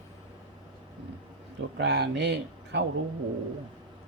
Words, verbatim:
ตัวกลางนี้เข้ารูหู